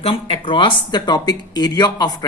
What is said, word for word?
come across the topic area of